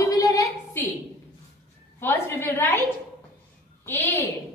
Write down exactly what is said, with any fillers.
Formula है C. First we will write A.